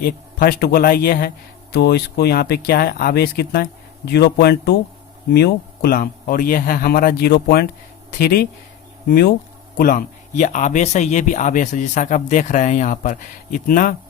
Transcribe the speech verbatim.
एक फर्स्ट गोलाई ये है, तो इसको यहाँ पे क्या है, आवेश कितना है zero point two mu coulomb, और ये है हमारा zero point three mu coulomb. ये आवेश है, ये भी आवेश है, जैसा कि आप देख रहे हैं यहाँ पर इतना